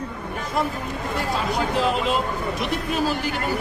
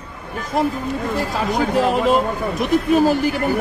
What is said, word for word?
এখন চার্জশিট দেওয়া হলো জ্যোতিপ্রিয় মল্লিক এবং